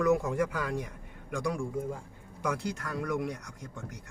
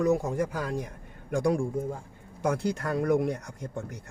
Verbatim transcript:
ลงของสะพานเนี่ยเราต้องดูด้วยว่าตอนที่ทางลงเนี่ยโอเคปลอดภัย